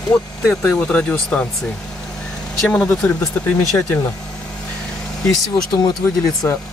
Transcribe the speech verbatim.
от этой вот радиостанции. Чем она достопримечательна? Из всего, что может выделиться,